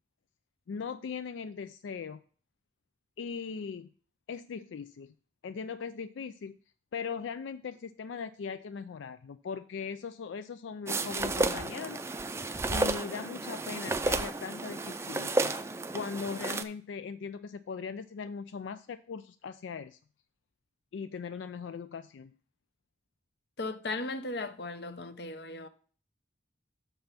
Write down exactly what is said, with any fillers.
no tienen el deseo y es difícil. Entiendo que es difícil, pero realmente el sistema de aquí hay que mejorarlo, porque esos, son- esos son los jóvenes de mañana y da mucha pena que haya tanta dificultad cuando realmente entiendo que se podrían destinar mucho más recursos hacia eso y tener una mejor educación. Totalmente de acuerdo contigo, yo.